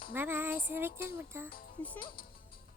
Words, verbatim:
Bay bay. Seni beklerim burada.